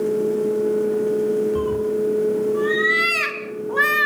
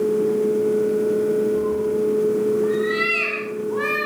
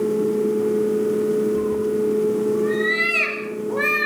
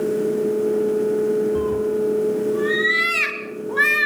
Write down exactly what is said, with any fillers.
(no speech)